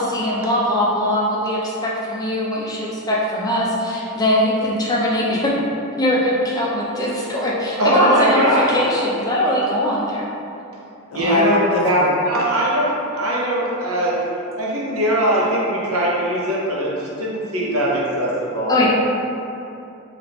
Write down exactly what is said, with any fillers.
policy and blah, blah, blah, what we expect from you, what you should expect from us, then you can terminate your, your account with Discord. I got the notification, because I don't really go on there. Yeah, I don't, that, no, I don't, I don't, uh, I think Neural, I think we tried to use it, but it just didn't seem that accessible. Oh, yeah.